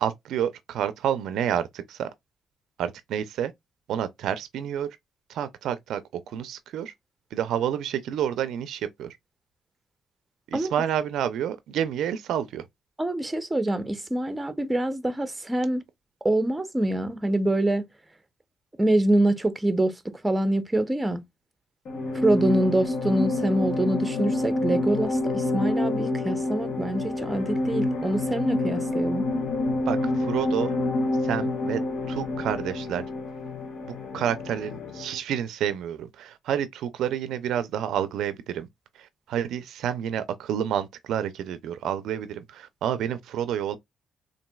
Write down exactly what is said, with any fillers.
Atlıyor kartal mı ne artıksa. Artık neyse ona ters biniyor. Tak tak tak okunu sıkıyor. Bir de havalı bir şekilde oradan iniş yapıyor. Ama İsmail abi ne yapıyor? Gemiye el sallıyor. ama bir şey soracağım. İsmail abi biraz daha Sam olmaz mı ya? Hani böyle Mecnun'a çok iyi dostluk falan yapıyordu ya. Frodo'nun dostunun Sam olduğunu düşünürsek Legolas'la İsmail abiyi kıyaslamak bence hiç adil değil. Onu Sam'le kıyaslayalım. Bak Frodo, Sam ve Tuk kardeşler. Bu karakterlerin hiçbirini sevmiyorum. Hadi Tuk'ları yine biraz daha algılayabilirim. Hadi Sam yine akıllı mantıklı hareket ediyor. Algılayabilirim. Ama benim Frodo'ya o